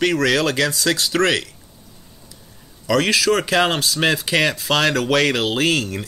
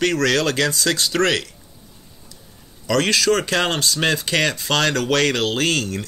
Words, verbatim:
be real against six three. Are you sure Callum Smith can't find a way to lean